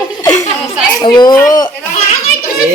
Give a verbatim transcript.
Oh.